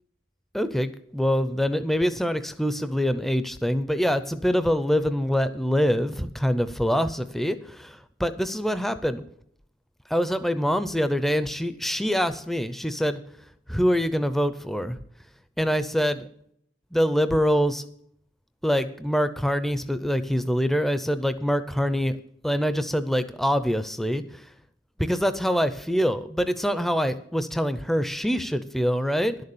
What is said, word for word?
Okay, well then it, maybe it's not exclusively an age thing, but yeah, it's a bit of a live and let live kind of philosophy. But this is what happened. I was at my mom's the other day and she she asked me, she said, "Who are you going to vote for?" And I said, "The Liberals, like Mark Carney, like he's the leader." I said like Mark Carney, and I just said like obviously, because that's how I feel. But it's not how I was telling her she should feel, right?